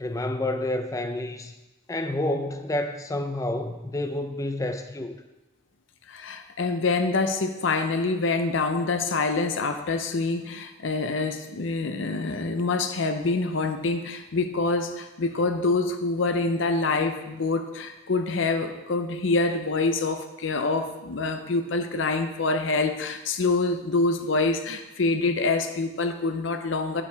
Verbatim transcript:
remembered their families, and hoped that somehow they would be rescued. And when the ship finally went down, the silence after swing uh, uh, must have been haunting, because because those who were in the lifeboat could have could hear voice of of uh, people crying for help. Slow those voices faded as people could not longer